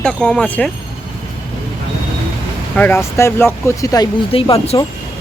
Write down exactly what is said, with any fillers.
টা কম আছে আর রাস্তায় ব্লগ করছি তাই বুঝতেই পারছো